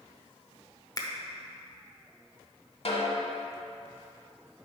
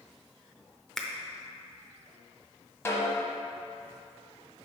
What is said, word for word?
(no speech)